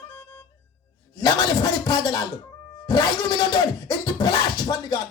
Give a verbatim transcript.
ለማለት ይታገላሉ። ራዩ ምን እንደሆነ እንዲበላሽ ፈልጋሉ።